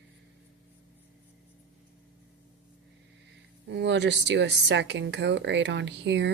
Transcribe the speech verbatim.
We'll just do a second coat right on here.